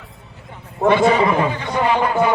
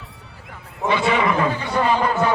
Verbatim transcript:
Por favor,